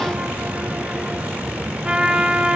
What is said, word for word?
(no speech)